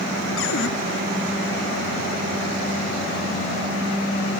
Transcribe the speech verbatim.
(no speech)